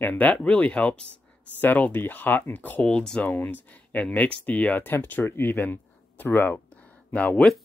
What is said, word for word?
And that really helps settle the hot and cold zones and makes the uh, temperature even throughout. Now with